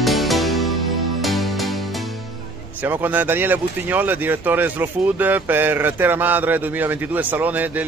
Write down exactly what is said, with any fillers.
Siamo con Daniele Buttignol, direttore Slow Food per Terra Madre duemilaventidue, Salone del